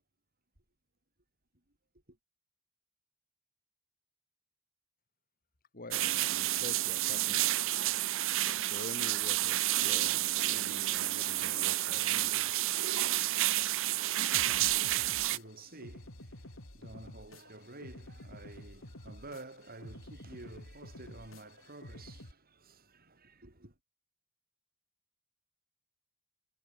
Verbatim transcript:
Ouais, ça c'est ça. So when you work with yeah, you will see down how it's great. I but I will keep you posted on my progress.